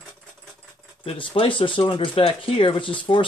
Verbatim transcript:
the displacer cylinder is back here, which is four